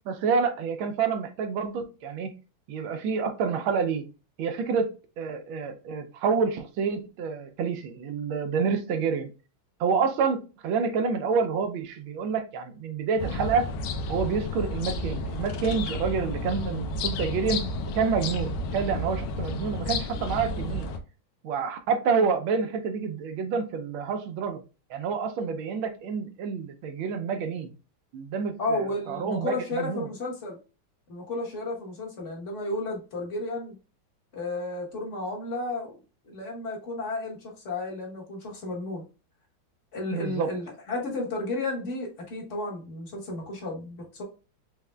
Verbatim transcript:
بس هي لا، هي كان فعلا محتاج برضه يعني ايه يبقى في اكتر من حلقه ليه. هي فكره آه، آه، آه، تحول شخصيه آه، كاليسي دانيريس تاجيريان. هو اصلا خلينا نتكلم من الاول، هو بيش بيقول لك يعني من بدايه الحلقه هو بيذكر المات كينج. المات كينج الراجل اللي كان من اصول تاجيريان كان مجنون، كان يعني هو شخص مجنون وما كانش حتى معاه تنين. وحتى هو باين الحته دي جد- جدا في الهاوس اوف دراجون، يعني هو اصلا مبين لك ان التاجيريان مجانين، الدم اه، في في عروقهم والمقولة مج- الشهيرة في مجنون. المسلسل، المقولة الشهيرة في المسلسل عندما يولد تارجيريان آه ترمى عملة، لا إما يكون عاقل شخص عاقل، لا إما يكون شخص مجنون. ال ال بالظبط. ال حتة التارجيريان دي أكيد طبعا المسلسل ناقشها باختصار